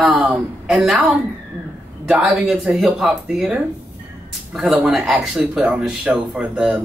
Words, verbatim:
Um, and now I'm diving into hip hop theater because I want to actually put on a show for the